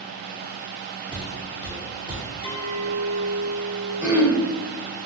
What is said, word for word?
(no speech)